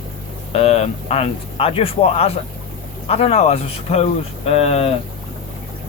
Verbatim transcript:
um, and I just want, as I don't know, as I suppose uh,